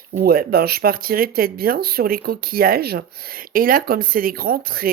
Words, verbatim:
Ouais, ben, je partirais peut-être bien sur les coquillages et là, comme c'est des grands traits